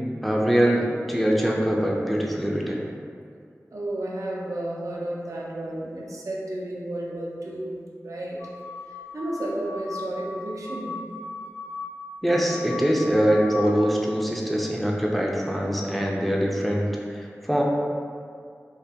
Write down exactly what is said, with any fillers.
A real tearjerker but beautifully written. Oh, I have uh, heard of that one. It's set during World War Two, right? I'm a sucker for historical fiction. Yes, it is. Uh, it follows two sisters in occupied France and their different forms